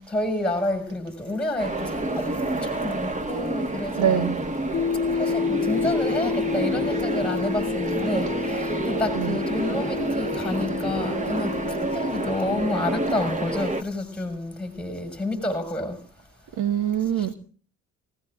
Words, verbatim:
저희 나라에 그리고 또 우리나라에 또 상업이 엄청 많고 그래서 네. 사실 뭐 등산을 해야겠다 이런 생각을 안 해봤었는데 딱 그 돌로미티 가니까 그냥 그 풍경이 너무 아름다운 거죠. 그래서 좀 되게 재밌더라고요. 음.